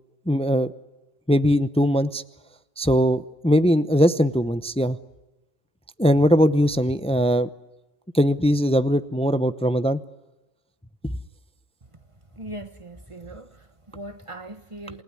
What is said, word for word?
m- uh, maybe in two months. So maybe in less than two months, yeah. And what about you, Sami? Uh, can you please elaborate more about Ramadan? Yes, yes, you know what I feel